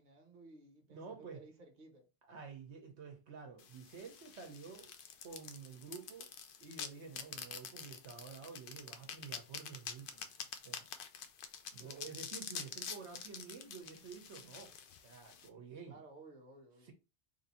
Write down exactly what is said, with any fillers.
caminando y, y pensando no, pues, que era ahí cerquita. Ahí, entonces, claro, Vicente salió con el grupo y yo dije, no, no, porque estaba bravo. Yo dije, vas a pelear por diez mil. No, es decir, si hubiesen cobrado cien mil, yo hubiese dicho, no, o sea, todo bien. Claro, obvio, obvio. obvio. Sí.